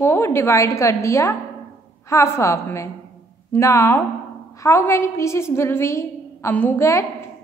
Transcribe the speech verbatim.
को डिवाइड कर दिया हाफ हाफ में. Now how many pieces will we Ammu gate?